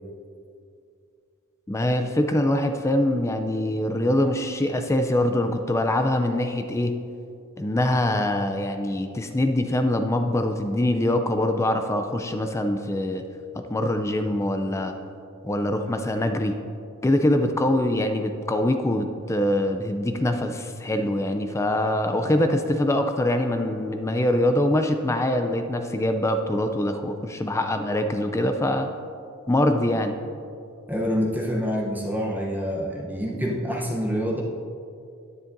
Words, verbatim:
ما هي الفكرة الواحد فاهم يعني الرياضة مش شيء أساسي برضه. أنا كنت بلعبها من ناحية إيه، إنها يعني تسندني فاهم لما أكبر وتديني لياقة برضه، أعرف أخش مثلا في أتمرن جيم ولا ولا أروح مثلا أجري. كده كده بتقوي يعني بتقويك وبتديك نفس حلو يعني، فواخدها كاستفادة أكتر يعني من من ما هي رياضة. ومشيت معايا لقيت نفسي جايب بقى بطولات ودخل وأخش بحقق مراكز وكده، فمرضي يعني. ايوه انا متفق معاك بصراحه، هي يعني يمكن احسن رياضه